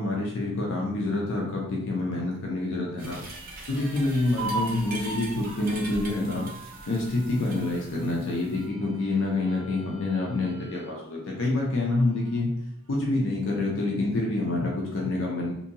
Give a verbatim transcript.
हमारे शरीर को आराम की ज़रूरत है और कब देखिए हमें मेहनत करने की ज़रूरत है ना। तो देखिए मैं ये मानता हूँ कि हमें देखिए खुद को में जो है ना अ, स्थिति को एनालाइज़ करना चाहिए देखिए, क्योंकि ये ना कहीं न कहीं हमने ना अपने अंदर क्या पास हो सकता है। कई बार क्या है ना, हम देखिए कुछ भी नहीं कर रहे होते लेकिन फिर भी हमारा कुछ करने का मन